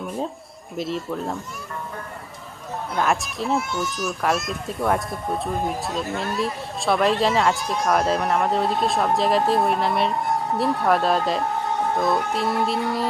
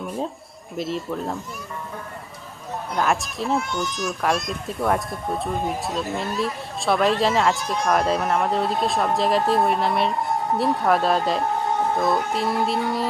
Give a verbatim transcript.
মিলে বেরিয়ে পড়লাম। আর আজকে না প্রচুর, কালকের থেকেও আজকে প্রচুর ভিড় ছিল। মেনলি সবাই জানে আজকে খাওয়া দেয়, মানে আমাদের ওদিকে সব জায়গাতেই হরিনামের দিন খাওয়া দাওয়া দেয়। তো তিন দিনই